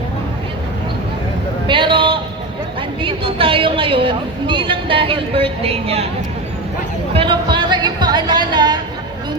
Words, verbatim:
Pero, andito tayo ngayon, hindi lang dahil birthday niya. Pero para ipaalala